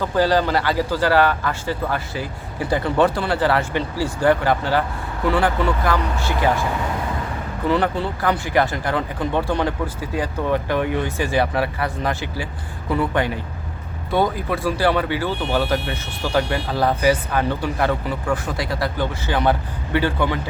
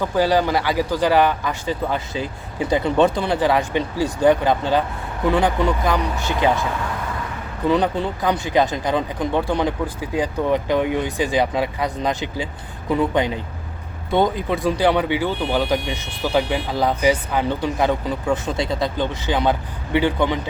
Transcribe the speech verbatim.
পয়লা মানে আগে তো যারা আসছে তো আসছেই, কিন্তু এখন বর্তমানে যারা আসবেন প্লিজ দয়া করে আপনারা কোনো না কোনো কাম শিখে আসেন, কোনো না কোনো কাম শিখে আসেন। কারণ এখন বর্তমানে পরিস্থিতি এত একটা ইয়ে হয়েছে যে আপনারা কাজ না শিখলে কোনো উপায় নেই। তো এই পর্যন্তই আমার ভিডিও। তো ভালো থাকবেন, সুস্থ থাকবেন, আল্লাহ হাফেজ। আর নতুন কারো কোনো প্রশ্ন থেকে থাকলে অবশ্যই আমার ভিডিওর কমেন্টে